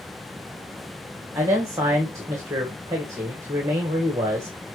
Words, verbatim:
I then signed Mister Pegasus to remain where he was,